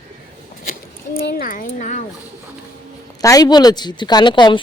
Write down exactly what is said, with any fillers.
তাই বলেছি, তুই কানে কম